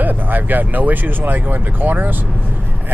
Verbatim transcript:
I've got no issues when I go into corners.